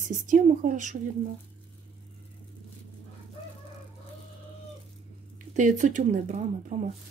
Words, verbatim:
Система хорошо видна. Это яйцо темной брамы. Брама